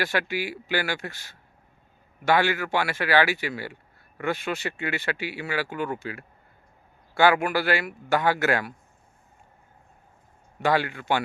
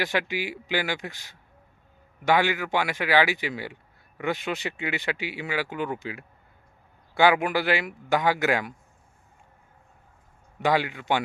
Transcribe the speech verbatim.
त्यासाठी प्लेनोफिक्स दहा लिटर पाण्यासाठी अडीच एम एल, रस शोषक किडीसाठी इमिडाक्लोप्रिड, कार्बोंडाझाईम दहा ग्रॅम दहा लिटर पाणी